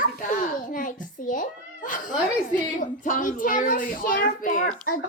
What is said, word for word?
Can I see it? Let me see. Tom's literally on our face.